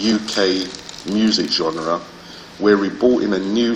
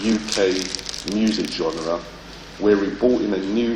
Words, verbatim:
U K music genre, where we brought in a new